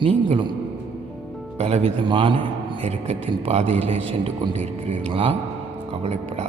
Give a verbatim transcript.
நீங்களும் பலவிதமான நெருக்கத்தின் பாதையிலே சென்று கொண்டிருக்கிறீர்களா? கவலைப்படாது.